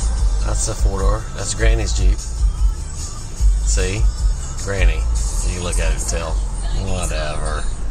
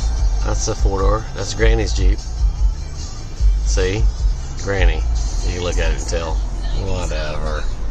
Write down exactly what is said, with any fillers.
That's a four-door. That's Granny's Jeep. See? Granny. You can look at it and tell. Whatever.